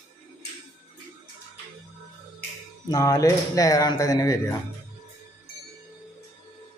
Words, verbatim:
നാല് ലെയറാണ് ഇതിന് വരിക.